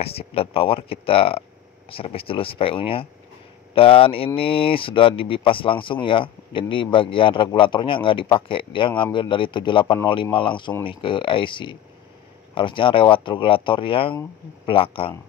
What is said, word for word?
Passive dan power kita servis dulu S P U-nya. Dan ini sudah dibipas langsung ya. Jadi bagian regulatornya nggak dipakai. Dia ngambil dari tujuh delapan nol lima langsung nih ke I C. Harusnya lewat regulator yang belakang.